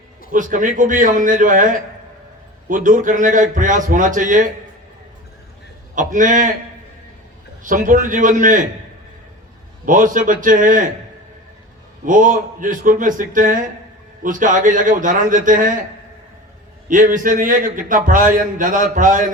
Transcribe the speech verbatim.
उस कमी को भी हमने जो है वो दूर करने का एक प्रयास होना चाहिए। अपने संपूर्ण जीवन में बहुत से बच्चे हैं वो जो स्कूल में सीखते हैं उसका आगे जाके उदाहरण देते हैं। ये विषय नहीं है कि कितना पढ़ा है या ज़्यादा पढ़ा है।